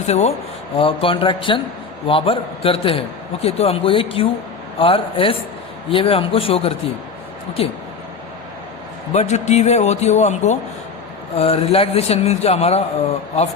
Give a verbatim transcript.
से वो कॉन्ट्रैक्शन वहाँ पर करते हैं। ओके, तो हमको ये क्यू आर एस ये वेव हमको शो करती है। ओके, बट जो टी वेव होती है वो हमको रिलैक्सेशन मीन्स जो हमारा ऑफ